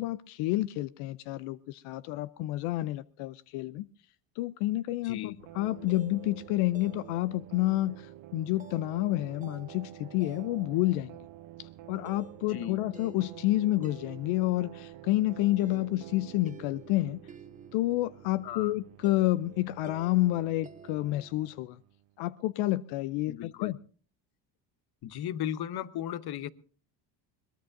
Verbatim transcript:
आप खेल खेलते हैं चार लोगों के साथ और आपको मज़ा आने लगता है उस खेल में, तो कहीं न कहीं आप जी, आप आप जब भी पिच पे रहेंगे तो आप अपना जो तनाव है, मानसिक स्थिति है, वो भूल जाएँगे। और आप जी, थोड़ा-सा उस चीज़ में घुस जाएँगे और कहीं न कहीं जब आप उस चीज़ से निकलते हैं, तो आपको हाँ, एक एक आराम वाला एक महसूस होगा। आपको क्या लगता है ये जी, सच है? बिल्कुल। जी, बिल्कुल, मैं पूर्ण तरीके